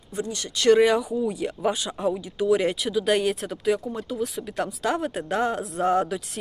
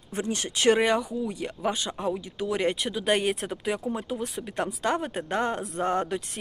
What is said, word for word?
верніше, чи реагує ваша аудиторія, чи додається, тобто яку мету ви собі там ставите, да, за доцільність.